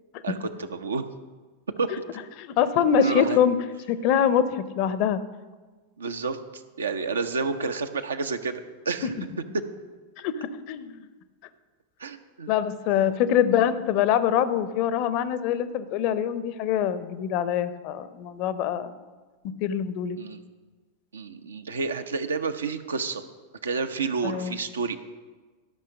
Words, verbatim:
الكتب ابوه. اصلا مشيتهم شكلها مضحك لوحدها. بالظبط، يعني انا ازاي ممكن اخاف من حاجه زي كده؟ لا بس فكرة بقى تبقى لعبة رعب وفي وراها معنى زي اللي انت بتقولي عليهم، دي حاجة جديدة عليا، فالموضوع بقى مثير لفضولي. م- م- م. هي هتلاقي دايما في قصه، هتلاقي دايما في لور، في ايوه ستوري.